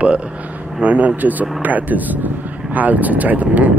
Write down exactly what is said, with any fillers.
but right now just a practice how to tie the moon.